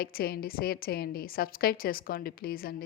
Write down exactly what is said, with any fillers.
Like చేయండి, share చేయండి, subscribe చేసుకోండి ప్లీజ్ అండి.